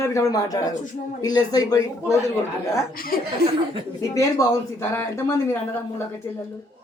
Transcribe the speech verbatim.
మాట్లాడారు వీళ్ళు అయిపోయి కోతులు కొడుతుందా నీ పేరు బాగుంది సీతారా ఎంతమంది మీరు అన్నదమ్ముళ్ళక చెల్లెళ్ళు